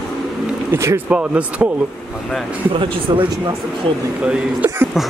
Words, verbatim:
І через пау на столу. А не. Коротше, селить нас обходник та і...